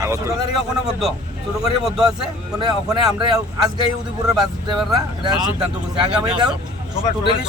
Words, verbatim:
ছোটগাড়িও ওখানে বদ্ধ ছোটগাড়ি বদ্ধ আছে মানে ওখানে আমরা আজকে উদয়পুরের বাস ড্রাইভাররা এটা সিদ্ধান্ত করছি আগামীকাল টোটালি